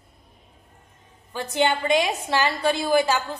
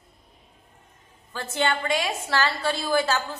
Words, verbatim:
પછી આપણે સ્નાન કર્યું હોય તો આપણું